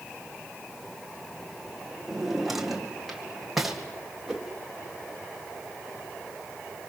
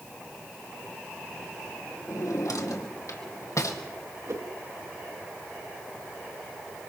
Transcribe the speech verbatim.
(no speech)